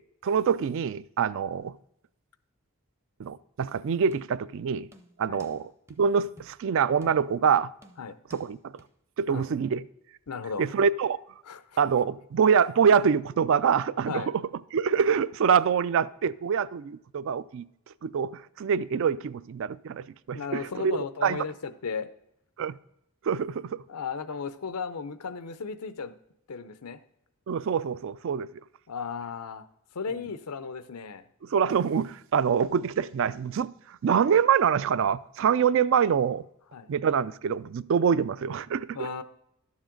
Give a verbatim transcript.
その時にあののなんか逃げてきた時にあの自分の好きな女の子がそこにいたと、はい、ちょっと薄着で、なるほど。でそれとあのぼやぼやという言葉があの、はい、空洞になってぼやという言葉を聞くと常にエロい気持ちになるって話を聞きました。なるほど、その子のこと思い出しちゃってあなんかもうそこがもう完全に結びついちゃってるんですね。うん、そうそうそうそうですよ。ああ、それいい空洞ですね。空洞もあの送ってきた人ないです。ず何年前の話かな、さん、よねんまえのネタなんですけど、はい、ずっと覚えてますよ。あ